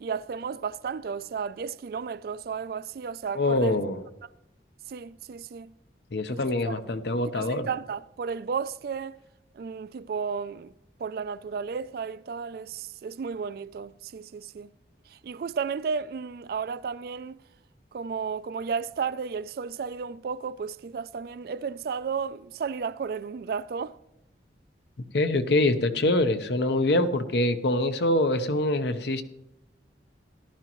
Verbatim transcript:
y hacemos bastante, o sea, diez kilómetros o algo así, o sea, correr. Oh, Sí, sí, sí. y eso también es Súper. bastante Y nos agotador. encanta, por el bosque, mm, tipo, mm, por la naturaleza y tal, es, es muy bonito, sí, sí, sí. Y justamente mm, ahora también, como, como ya es tarde y el sol se ha ido un poco, pues quizás también he pensado salir a correr un rato. Ok, ok, está chévere, suena muy bien porque con eso, eso es un ejercicio